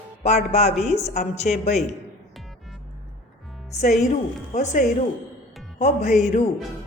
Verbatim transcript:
पाठ बावीस आमचे बैल. सैरू हो सैरू हो भैरू.